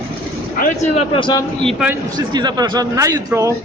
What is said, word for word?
Ale Cię zapraszam i pań, wszystkich zapraszam na jutro.